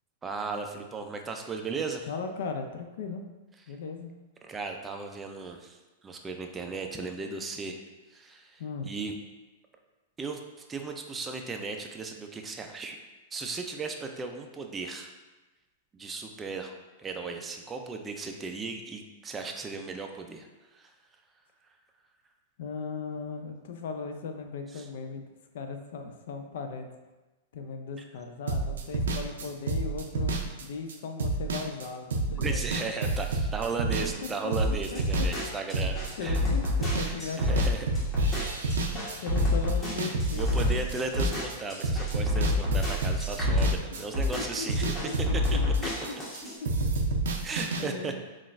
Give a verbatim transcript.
Fala, Filipão, como é que tá as coisas, beleza? Fala, cara, tranquilo. Beleza. Cara, eu tava vendo umas coisas na internet, eu lembrei de você. Hum, E eu teve uma discussão na internet, eu queria saber o que que você acha. Se você tivesse para ter algum poder de super-herói, assim, qual poder que você teria e que você acha que seria o melhor poder? ah, tu falou isso, eu lembrei também que os caras são, são parentes. Tem um dos caras, ah, você escolhe o poder e o outro diz como você vai usá-lo. Você já Pois viu isso? é, tá, tá rolando isso, tá rolando isso na internet, no Instagram. Você já viu? Eu tô ligado. Eu só não vi. Meu poder é teletransportar, mas você só pode teletransportar pra casa e faço obra. É uns negócios assim.